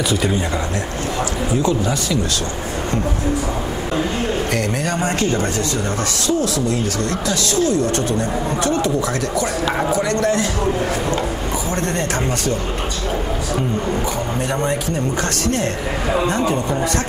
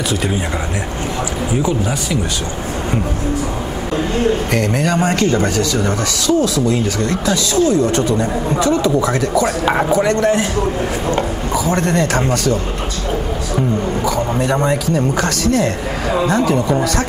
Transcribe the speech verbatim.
ついてるんやからね、言うことナッシングですよ。うん、えー、目玉焼き炒めですよね。私ソースもいいんですけど、一旦醤油をちょっとねちょろっとこうかけて、これあこれぐらいね、これでね食べますよ。うん、この目玉焼きね、昔ね、なんていうの、この鮭